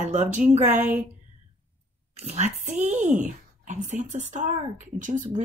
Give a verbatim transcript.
I love Jean Grey. Let's see. And Sansa Stark. And she was really